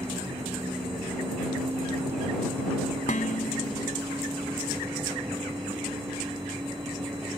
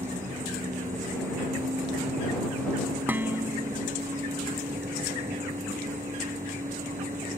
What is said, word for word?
(no speech)